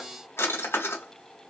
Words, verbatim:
(no speech)